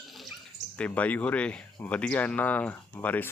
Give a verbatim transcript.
ਤੇ ਬਾਈ ਹੋਰੇ ਵਧੀਆ ਇਹਨਾਂ ਬਾਰੇ